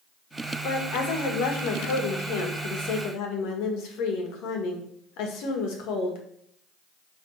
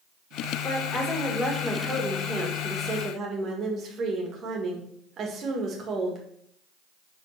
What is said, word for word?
But as I had left my coat in camp for the sake of having my limbs free and climbing, I soon was cold.